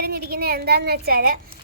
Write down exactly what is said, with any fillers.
എന്താന്ന് വെച്ചാൽ